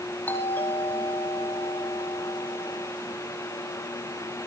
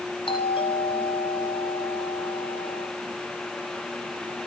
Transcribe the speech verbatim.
(no speech)